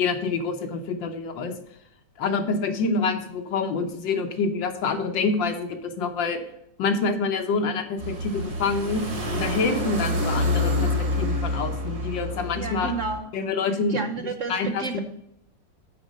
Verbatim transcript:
je nachdem, wie groß der Konflikt natürlich auch ist, andere Perspektiven reinzubekommen und zu sehen, okay, wie was für andere Denkweisen gibt es noch, weil manchmal ist man ja so in einer Perspektive gefangen und da helfen dann so andere Perspektiven von außen, die wir uns dann manchmal, ja, genau. wenn wir Leute die andere Perspektive